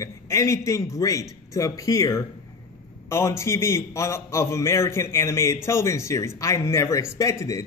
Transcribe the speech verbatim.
anything great to appear on T V on, of American animated television series. I never expected it.